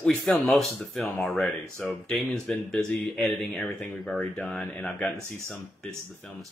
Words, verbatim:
We filmed most of the film already, so Damien's been busy editing everything we've already done, and I've gotten to see some bits of the film